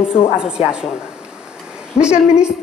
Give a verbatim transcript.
sous association la. Monsieur le ministre